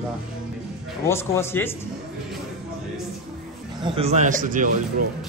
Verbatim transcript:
Да. Воск у вас есть? Есть. Ты знаешь, что делать, бро.